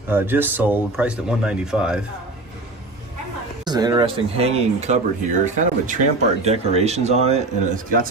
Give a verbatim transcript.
uh, just sold, priced at one ninety-five. This is an interesting hanging cupboard here. It's kind of a tramp art decorations on it, and it's got some